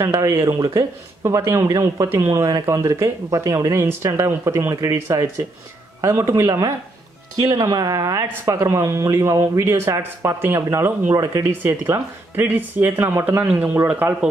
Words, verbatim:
இன்ஸ்டண்ட்டாகவே ஏறும் உங்களுக்கு. இப்போ பார்த்தீங்க அப்படின்னா முப்பத்தி மூணு எனக்கு வந்திருக்கு. இப்போ பார்த்தீங்க அப்படின்னா இன்ஸ்டண்ட்டாக முப்பத்தி மூணு கிரெடிட்ஸ் ஆயிடுச்சு. அது மட்டும் இல்லாமல் கீழே நம்ம ஆட்ஸ் பார்க்குற மூலியமாகவும் வீடியோஸ் ஆட்ஸ் பார்த்தீங்க அப்படின்னாலும் உங்களோட கிரெடிட்ஸ் ஏற்றிக்கலாம். கிரெடிட்ஸ் ஏற்றினா மட்டும்தான் நீங்கள் உங்களோட கால்